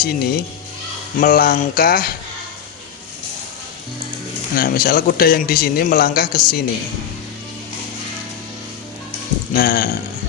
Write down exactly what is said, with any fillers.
sini melangkah. Nah, misalnya kuda yang di sini melangkah ke sini. Nah,